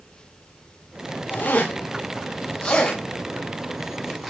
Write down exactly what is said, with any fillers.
(no speech)